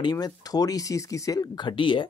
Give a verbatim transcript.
में थोड़ी सी इसकी सेल घटी है,